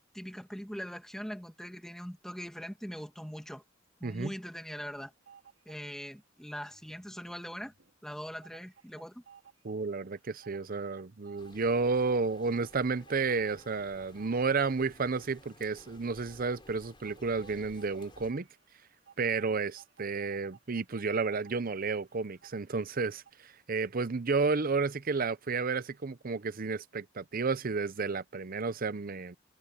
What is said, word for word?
típicas películas de acción, la encontré que tiene un toque diferente y me gustó mucho. Uh-huh. Muy entretenida, la verdad. Eh, las siguientes son igual de buenas, la dos, la tres y la cuatro. Uh, la verdad que sí, o sea, yo honestamente, o sea, no era muy fan así porque es, no sé si sabes, pero esas películas vienen de un cómic, pero este, y pues yo la verdad, yo no leo cómics, entonces, eh, pues yo ahora sí que la fui a ver así como, como que sin expectativas y desde la primera, o sea, me,